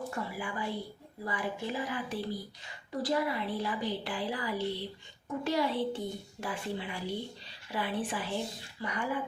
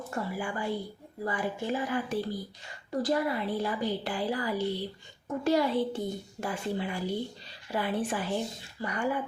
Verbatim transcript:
कमलाबाई, द्वारकेला राहते मी, तुझ्या राणीला भेटायला आलीये. कुठे आहे ती? दासी म्हणाली. राणीसाहेब महालात